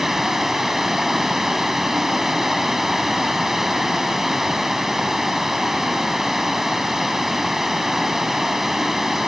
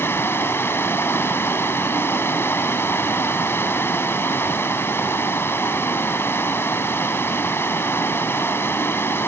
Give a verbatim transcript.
(no speech)